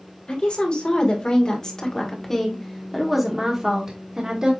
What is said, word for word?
I guess I'm sorry the frame got stuck like a pig, but it wasn't my fault, and I ducked